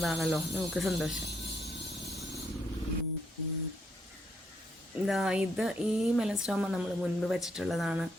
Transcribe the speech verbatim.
അതാണല്ലോ നമുക്ക് സന്തോഷം. ഇതാ ഇത് ഈ മെലൻസ്ട്രോമ നമ്മൾ മുൻപ് വെച്ചിട്ടുള്ളതാണ്.